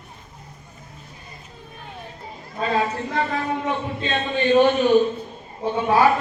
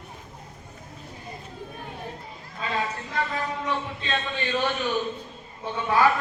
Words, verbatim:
మరి ఆ చిన్న గ్రామంలో పుట్టి అతను ఈరోజు ఒక పాట